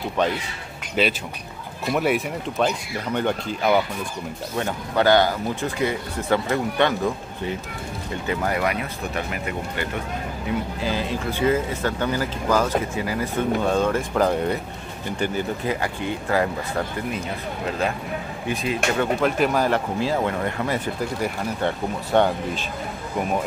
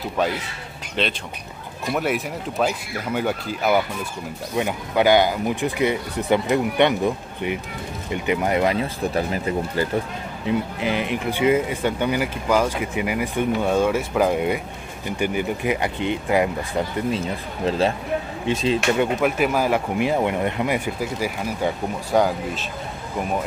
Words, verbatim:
tu país. De hecho, ¿cómo le dicen en tu país? Déjamelo aquí abajo en los comentarios. Bueno, para muchos que se están preguntando, ¿sí?, el tema de baños totalmente completos. Eh, inclusive están también equipados que tienen estos mudadores para bebé, entendiendo que aquí traen bastantes niños, ¿verdad? Y si te preocupa el tema de la comida, bueno, déjame decirte que te dejan entrar como sándwich, como